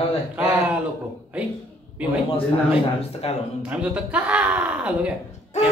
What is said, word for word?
Kaloko. Hai. Bim hai. हामी त कालो हुनु. हामी त कालो क्या.